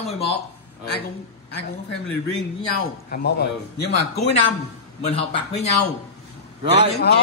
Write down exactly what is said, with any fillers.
mười một ừ. ai cũng ai cũng có family riêng với nhau hai mươi mốt rồi, nhưng mà cuối năm mình họp mặt với nhau rồi.